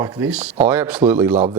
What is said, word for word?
like this. I absolutely love